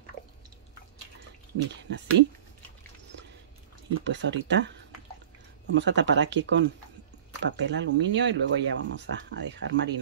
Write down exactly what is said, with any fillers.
Miren, así. Y pues ahorita vamos a tapar aquí con papel aluminio y luego ya vamos a, a dejar marinar.